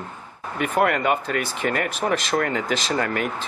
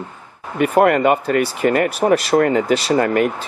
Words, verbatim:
Before I end off today's Q and A, I just want to show you an addition I made